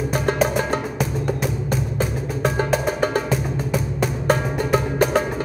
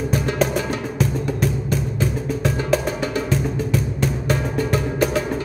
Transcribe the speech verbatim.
(no speech)